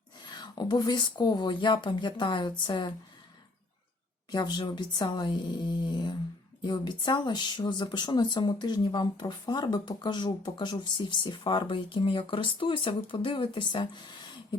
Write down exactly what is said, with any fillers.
Обов'язково, я пам'ятаю, це я вже обіцяла і, і обіцяла, що запишу на цьому тижні вам про фарби, покажу, покажу всі-всі фарби, якими я користуюся, ви подивитеся і